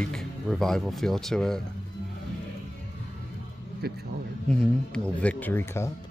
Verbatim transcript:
Revival feel to it. Good color. Mm-hmm. A little victory cup.